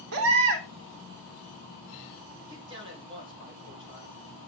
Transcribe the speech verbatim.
Get down at once, my poor child.